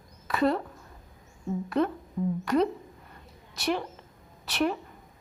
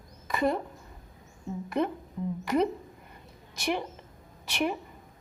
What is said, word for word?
K, G, G, Ç, Ç,